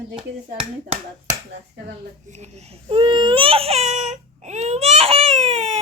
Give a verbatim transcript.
দেখে যে চাল নিতাম রাত ক্লাস করার লাগছে